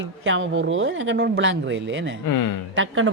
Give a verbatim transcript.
போடுறது எனக்கு ஒன்றும் விளங்குறே இல்லை என்ன டக்குன்னு